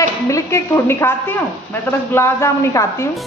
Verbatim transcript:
Milk cake थोड़ी नहीं खाती हूँ मैं, तो बस गुलाब जामुन ही खाती हूँ।